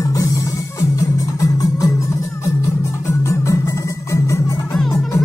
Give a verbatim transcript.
(no speech)